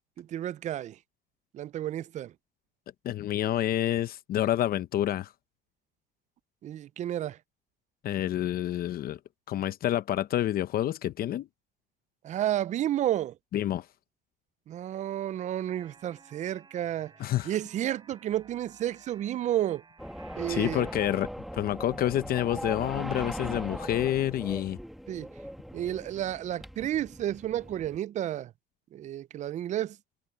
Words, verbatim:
The Red Guy, el antagonista. El mío es de Hora de Aventura. ¿Y quién era? El, como este el aparato de videojuegos que tienen. Ah, Vimo. Vimo. No, no, no iba a estar cerca. Y es cierto que no tiene sexo, Vimo. Eh, sí, porque pues me acuerdo que a veces tiene voz de hombre, a veces de mujer y... Sí, y la, la, la actriz es una coreanita eh, que la de inglés.